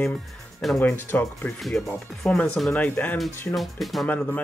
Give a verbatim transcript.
Then I'm going to talk briefly about the performance on the night and, you know, pick my man of the match.